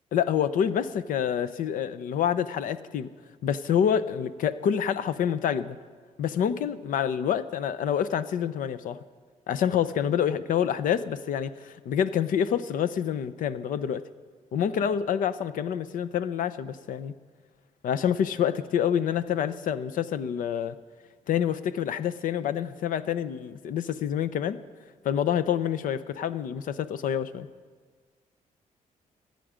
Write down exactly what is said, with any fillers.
لا هو طويل بس ك اللي هو عدد حلقات كتير. بس هو ك... كل حلقه حرفيا ممتعه جدا. بس ممكن مع الوقت انا انا وقفت عند سيزون ثمانية بصراحه، عشان خلاص كانوا بداوا يحكوا الاحداث. بس يعني بجد كان في ايفورتس لغايه سيزون الثامن لغايه دلوقتي. وممكن أو- ارجع اصلا اكمله من السيزون الثامن للعاشر، بس يعني عشان ما فيش وقت كتير قوي ان انا اتابع لسه مسلسل آه، تاني وافتكر الاحداث تاني وبعدين هتابع تاني ال- لسه سيزونين كمان. فالموضوع هيطول مني شويه، فكنت حابب المسلسلات قصيره شويه.